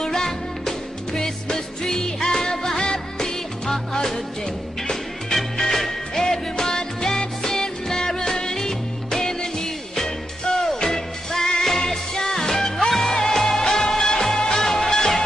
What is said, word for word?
around Christmas tree, have a happy holiday. Everyone dancing merrily in the new old-fashioned way.